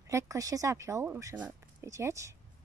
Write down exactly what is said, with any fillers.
Lekko się zapiął, muszę wam powiedzieć.